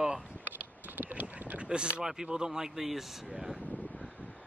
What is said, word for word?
Oh, this is why people don't like these. Yeah.